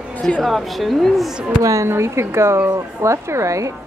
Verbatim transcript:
Two options when we could go left or right.